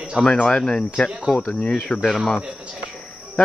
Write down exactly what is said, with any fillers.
I mean, I haven't even kept, caught the news for about a month.